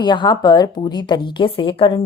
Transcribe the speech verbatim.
यहाँ पर पूरी तरीके से करनी